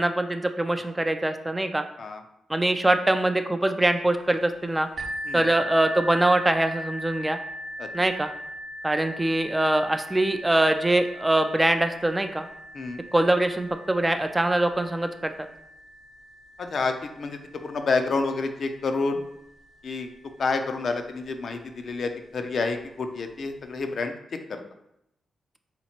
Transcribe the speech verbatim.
त्यांना पण त्यांचं प्रमोशन करायचं असतं नाही का? हां. आणि शॉर्ट टर्ममध्ये खूपच ब्रँड पोस्ट करत असतील ना, तर हं. अ, तो बनावट आहे असं समजून घ्या, नाही अच्छा. का? कारण की अ, असली अ, जे अ, ब्रँड असतं नाही का? हं. ते कोलॅबोरेशन फक्त ब्रँ चांगल्या लोकांसंगच करतात. अच्छा, की म्हणजे तिचं पूर्ण बॅकग्राऊंड वगैरे चेक करून, की तो काय करून राहिला, त्यांनी जी माहिती दिलेली आहे ती खरी आहे की खोटी आहे, ते सगळं हे ब्रँड चेक करतात.